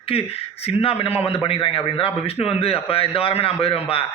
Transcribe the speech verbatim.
சின்ன பின்னமாக வந்து பண்ணிக்கிறாங்க அப்படின்றா. அப்போ விஷ்ணு வந்து அப்போ இந்த வாரமே நான் போயிடுவேன்ப்பா